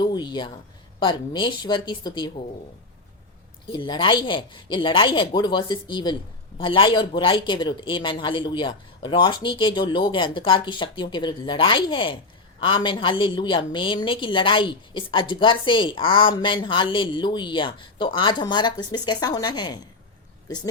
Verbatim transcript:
Hallelujah, परमेश्वर की स्तुति हो। ये लड़ाई है, ये लड़ाई है गुड वर्सेस इविल, भलाई और बुराई के विरुद्ध। आमेन, हालेलुया। रोशनी के जो लोग हैं अंधकार की शक्तियों के विरुद्ध लड़ाई है। आमेन, हालेलुया। मेमने की लड़ाई इस अजगर से। आमेन, हालेलुया। तो आज हमारा क्रिसमस कैसा होना है?